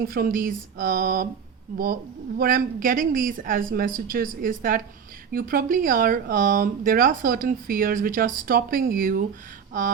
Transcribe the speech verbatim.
from these, uh, what I'm getting these as messages is that you probably are, um, there are certain fears which are stopping you